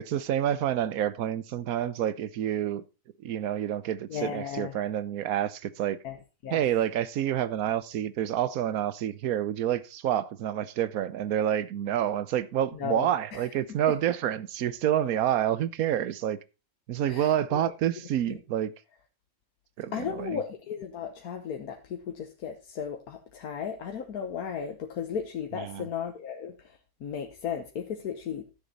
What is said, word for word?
It's the same I find on airplanes sometimes. Like if you, you know, you don't get to sit next to your Yes, friend and you ask, it's like, yes, yes. hey, like I see you have an aisle seat. There's also an aisle seat here. Would you like to swap? It's not much different. And they're like, no. And it's like, well, No. why? Like it's no difference. You're still in the aisle. Who cares? Like it's like, well, I bought this seat. Like it's really I don't know annoying. what it is about traveling that people just get so uptight. I don't know why, because literally that Yeah. scenario makes sense. If it's literally